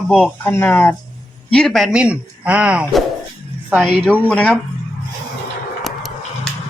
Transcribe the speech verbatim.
บอกขนาดยี่สิบแปดมิลอ้าวใส่ดูนะครับ